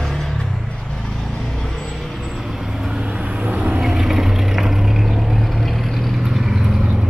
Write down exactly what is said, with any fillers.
(no speech)